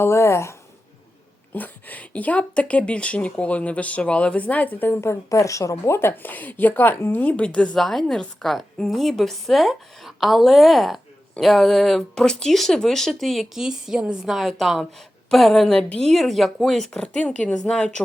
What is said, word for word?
Але я б таке більше ніколи не вишивала. Ви знаєте, це, напевно, перша робота, яка ніби дизайнерська, ніби все, але е, простіше вишити якийсь, я не знаю, там, перенабір якоїсь картинки, не знаю чого.